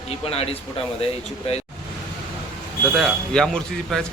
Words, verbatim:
ही पण अडीच फुटामध्ये याची प्राइस. दादा या मूर्तीची प्राइस